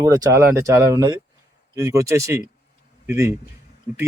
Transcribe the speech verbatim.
కూడా చాలా అంటే చాలా ఉన్నది. దీనికి వచ్చేసి ఇది